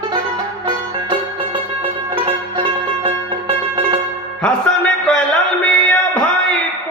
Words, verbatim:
হাসান কয়লাল মিয়া ভাই